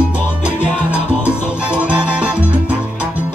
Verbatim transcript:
(no speech)